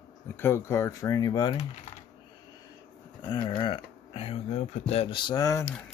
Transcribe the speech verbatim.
the code card for anybody. Alright, here we go. Put that aside.